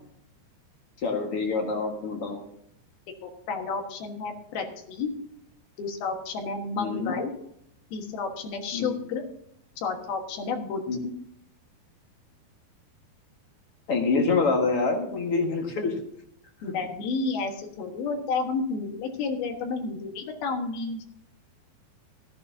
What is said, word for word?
चलो ठीक है, बताओ बताओ। देखो पहला ऑप्शन है पृथ्वी, दूसरा ऑप्शन है मंगल, तीसरा ऑप्शन है शुक्र, चौथा ऑप्शन है बुध। इंग्लिश में बता दो यार, हिंदी बिल्कुल नहीं, ऐसे थोड़ी होता है। हम हिंदी में खेल रहे हैं तो मैं हिंदी भी बताऊंगी।